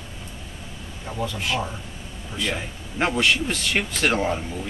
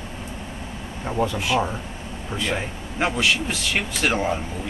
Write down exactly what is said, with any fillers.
That wasn't her, per yeah. se. No, well, she was she was in a lot of movies.